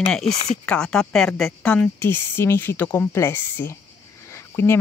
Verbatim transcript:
essiccata perde tantissimi fitocomplessi, quindi è